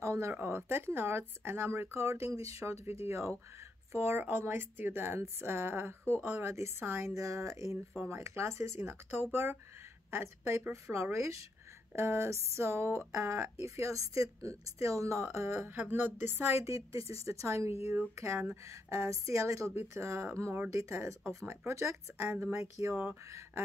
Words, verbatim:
owner of thirteen arts, and I'm recording this short video for all my students uh, who already signed uh, in for my classes in October at Paper Flourish. Uh, so uh, if you still still not uh, have not decided, this is the time you can uh, see a little bit uh, more details of my projects and make your uh,